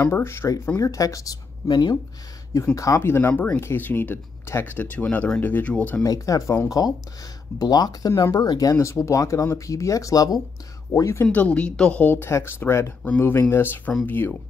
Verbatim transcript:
number straight from your text menu. You can copy the number in case you need to text it to another individual to make that phone call. Block the number. Again, this will block it on the P B X level. Or you can delete the whole text thread, removing this from view.